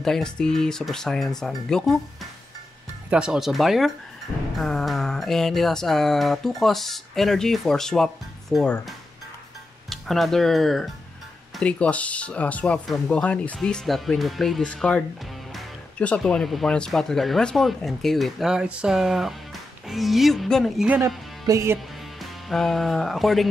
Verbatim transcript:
Dynasty, Super Saiyan Son Goku. It has also Barrier, uh, and it has a uh, two cost energy for swap four. Another three cost uh, swap from Gohan is this, that when you play this card, choose up to one of your opponent's battle card in rest mode and K O it. Uh, it's uh, you gonna you gonna play it uh, according